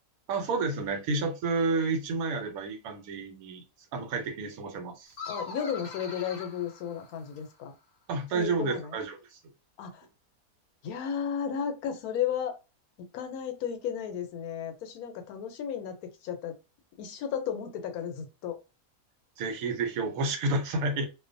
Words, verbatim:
あ、そうですね。T シャツいちまいあればいい感じに、あの、快適に過ごせます。あ、夜もそれで大丈夫そうな感じですか？あ、大丈夫です。大そういうことも。丈夫です。あ、いやー、なんかそれは行かないといけないですね。私なんか楽しみになってきちゃった。一緒だと思ってたからずっと。ぜひぜひお越しください。